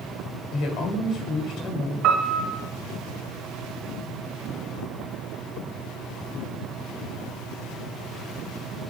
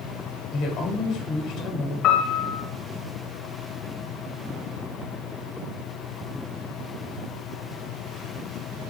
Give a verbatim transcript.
We had almost reached our goal.